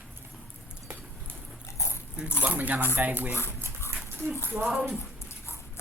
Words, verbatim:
บอลเป็นกำลังใจกูเอง